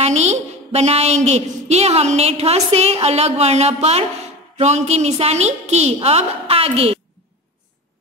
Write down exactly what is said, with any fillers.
बनाएंगे। ये हमने ठ से अलग वर्ण पर रोंग की निशानी की। अब आगे